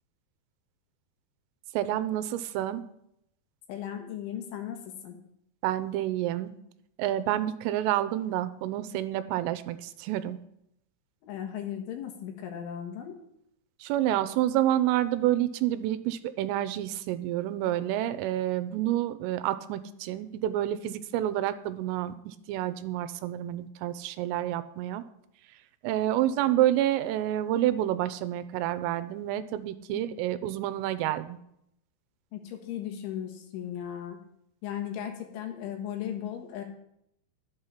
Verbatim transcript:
Selam, nasılsın? Selam, iyiyim. Sen nasılsın? Ben de iyiyim. Eee, ben bir karar aldım da bunu seninle paylaşmak istiyorum. Eee, hayırdır, nasıl bir karar aldın? Şöyle ya, son zamanlarda böyle içimde birikmiş bir enerji hissediyorum böyle. Eee, bunu, eee, atmak için. Bir de böyle fiziksel olarak da buna ihtiyacım var sanırım, hani, bu tarz şeyler yapmaya. Eee, o yüzden böyle, eee, voleybola başlamaya karar verdim ve tabii ki, eee, uzmanına geldim. E, çok iyi düşünmüşsün ya. Yani gerçekten, eee, voleybol, eee